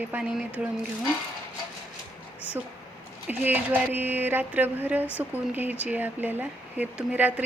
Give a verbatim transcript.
हे पाणी निथळून घेऊन सुक हे ज्वारी रात्रभर सुकवून घ्यायची आहे आपल्याला. हे तुम्ही रात्री